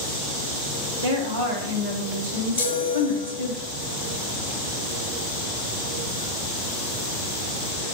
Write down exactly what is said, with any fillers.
There are in Revelation one or two.